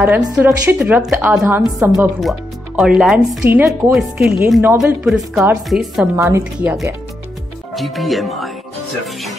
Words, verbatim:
कारण सुरक्षित रक्त आदान संभव हुआ और लैंस स्टीनर को इसके लिए नोबेल पुरस्कार से सम्मानित किया गया। डी पी एम आई